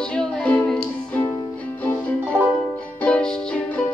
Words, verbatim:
your limits, pushed you